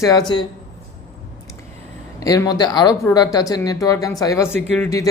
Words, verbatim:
আছে। এর মধ্যে আরও প্রোডাক্ট আছে নেটওয়ার্ক অ্যান্ড সাইবার সিকিউরিটিতে